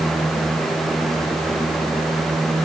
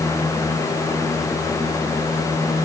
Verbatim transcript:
(no speech)